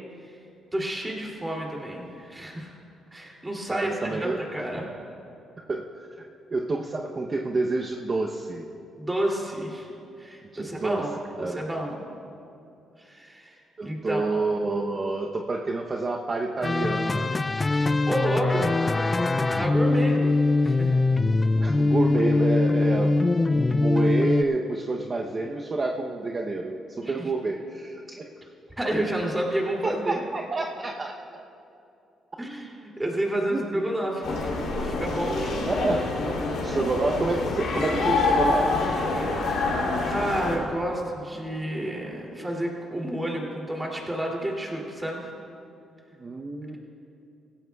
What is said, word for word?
Tô cheio de fome também. Não sai essa janta, cara. Eu tô, sabe com o quê? Com desejo de doce. Doce? Doce é bom, doce é bom. Eu Então, tô, eu tô pra querendo fazer uma par italiana. ô louco, tá gourmet. Gourmet, né? É, moer, biscoito de maisena e misturar com brigadeiro. Super gourmet. Aí eu já não sabia como fazer. Eu sei fazer um estrogonofe. Fica bom. Estrogonofe, como é que você como é que fez estrogonofe? Ah, eu gosto de fazer o molho com tomate pelado e ketchup, sabe?